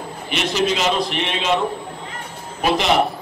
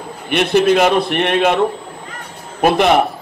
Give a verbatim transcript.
ACB గారు CI గారు కొంత